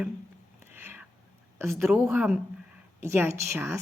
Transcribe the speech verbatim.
З другом я час